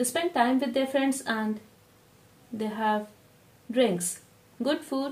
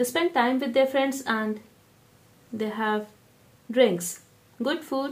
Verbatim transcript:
spend time with their friends and they have drinks, good food.